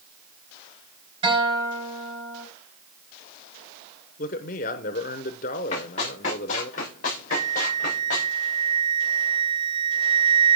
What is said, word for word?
Look at me, I've never earned a dollar, and I don't know that I...